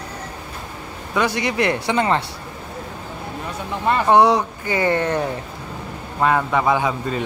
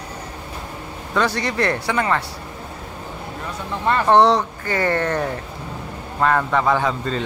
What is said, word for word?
Terus iki piye? Seneng Mas? Ya seneng Mas. Oke. Mantap, alhamdulillah.